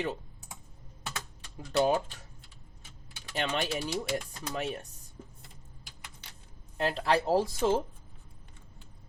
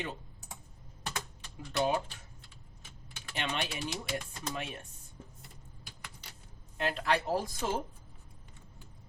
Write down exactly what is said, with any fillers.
zero dot minus minus, and I also